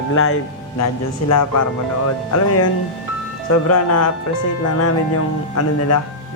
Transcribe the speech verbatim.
Live, nandiyan sila para manood. Alam mo yun, sobrang na-appreciate lang namin yung ano nila,